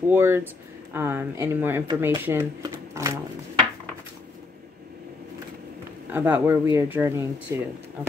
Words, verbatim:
boards, um, any more information um, about where we are journeying to. Okay.